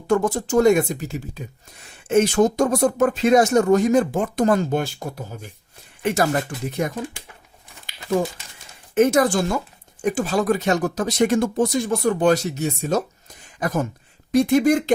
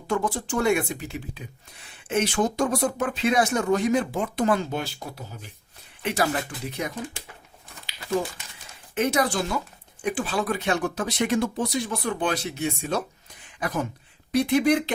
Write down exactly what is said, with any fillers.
সত্তর বছর চলে গেছে পৃথিবীতে, এই সত্তর বছর পর ফিরে আসলে রহিমের বর্তমান বয়স কত হবে এইটা আমরা একটু দেখি এখন। তো এইটার জন্য একটু ভালো করে খেয়াল করতে হবে, সে কিন্তু পঁচিশ বছর বয়সে গিয়েছিল। এখন পৃথিবীর